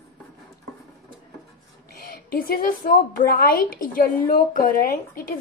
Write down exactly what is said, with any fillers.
This is a so bright yellow current. It is